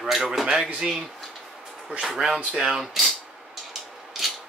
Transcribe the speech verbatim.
Right over the magazine, push the rounds down,